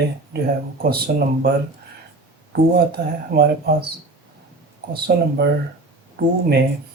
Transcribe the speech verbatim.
जो है वो क्वेश्चन नंबर टू आता है हमारे पास। क्वेश्चन नंबर टू में